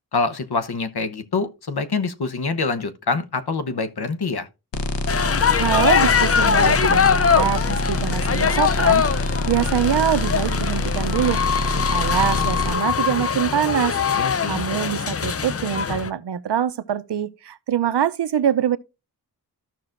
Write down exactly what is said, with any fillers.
Kalau situasinya kayak gitu, sebaiknya diskusinya dilanjutkan atau lebih baik berhenti ya? Kalau diskusi mulai terhambat meski bahasanya sopan, biasanya lebih baik dihentikan dulu supaya suasana tidak makin panas. Iya sih. Kamu bisa tutup dengan kalimat netral seperti terima kasih sudah berbagi.